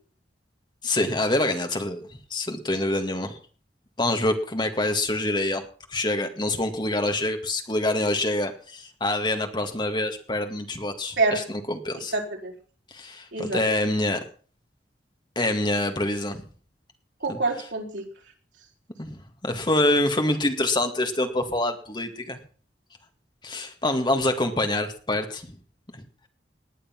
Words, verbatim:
Sim, há dele a ganhar, de certeza. Se- Não estou em dúvida nenhuma. Vamos ver como é que vai surgir aí, ó. Porque o Chega, não se vão coligar ao Chega, porque se coligarem ao Chega, a AD na próxima vez perde muitos votos. Acho que Perde, não compensa. exatamente. Pronto, Exato. é a minha, é a minha previsão. Concordo contigo. Foi, foi muito interessante este tempo a falar de política. Vamos, vamos acompanhar de perto.